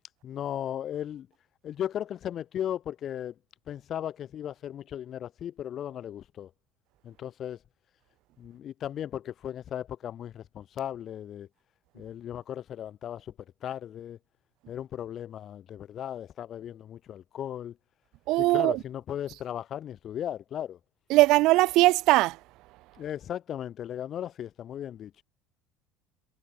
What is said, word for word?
No, él, él- yo creo que él se metió porque pensaba que iba a hacer mucho dinero así, pero luego no le gustó. Entonces, mm, y también porque fue en esa época muy responsable. De, él, yo me acuerdo se levantaba súper tarde, era un problema de verdad, estaba bebiendo mucho alcohol. Y claro, Uh, así no puedes trabajar ni estudiar, claro. le ganó la fiesta. Exactamente, le ganó la fiesta, muy bien dicho.